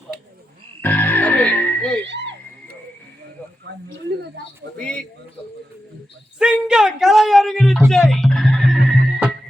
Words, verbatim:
சிங்க கலை அறிஞர்